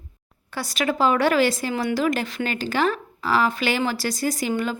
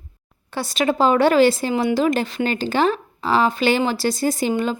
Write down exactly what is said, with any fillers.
custard powder వేసే ముందు డెఫినెట్గా ఆ ఫ్లేమ్ వచ్చేసి సిమ్లో